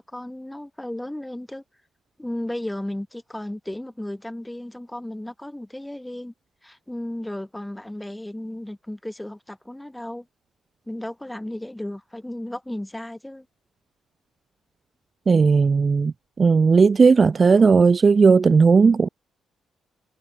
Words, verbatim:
con nó phải lớn lên chứ. Ừm, bây giờ mình chỉ còn tuyển một người chăm riêng, trong con mình nó có một thế giới riêng. Ừm, rồi còn bạn bè, cái sự học tập của nó đâu, mình đâu có làm như vậy được, phải nhìn góc nhìn xa chứ. Thì ừ, lý thuyết là thế thôi chứ vô tình huống của